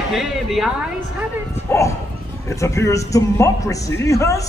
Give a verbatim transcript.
Hey, the eyes have it. Oh, it appears democracy has